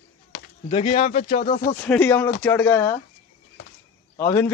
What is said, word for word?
देखिए यहाँ पे चौदह सौ सीढ़ी हम लोग चढ़ गए हैं। अब इन